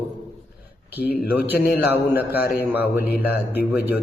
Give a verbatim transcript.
की लोचने लावू नका रे माऊलीला दिव्य ज्योती